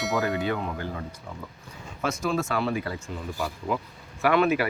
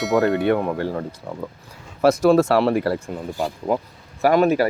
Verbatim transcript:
போகிற video mobile notification அப்புறம் first வந்து சாமந்தி கலெக்ஷன் வந்து பார்த்துருவோம். சாமந்தி கலெக்ஷன்